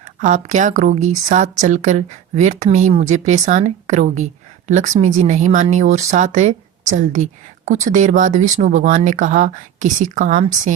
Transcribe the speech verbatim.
आप क्या करोगी, साथ चलकर व्यर्थ में ही मुझे परेशान करोगी। लक्ष्मी जी नहीं मानी और साथ चल दी। कुछ देर बाद विष्णु भगवान ने कहा, किसी काम से